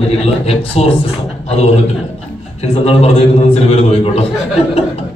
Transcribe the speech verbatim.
Exorcism അത് വന്നിട്ടില്ല. എന്താണ് പറഞ്ഞിരിക്കുന്നത് സിനിമയിൽ നോക്കിക്കോട്ടോ.